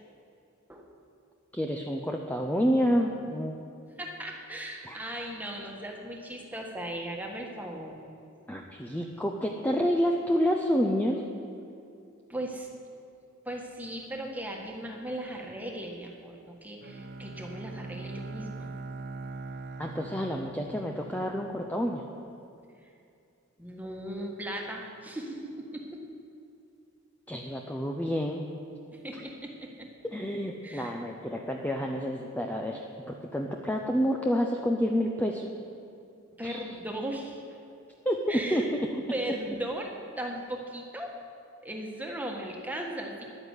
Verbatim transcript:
¿Quieres un corta uña? Ay, no, no seas muy chistosa, eh. Hágame el favor. ¿Y con qué te arreglas tú las uñas? Pues, pues sí, pero que alguien más me las arregle, mi amor, no que, que yo me las arregle yo misma. Ah, entonces a la muchacha me toca darle un corta uña. No, plata. Ya iba todo bien. Nada, mentira, ¿cuánto vas a necesitar? A ver, ¿por qué tanta plata, amor? ¿Qué vas a hacer con diez mil pesos? Perdón. Perdón, tan poquito. Eso no me alcanza.